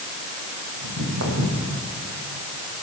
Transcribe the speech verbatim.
(no speech)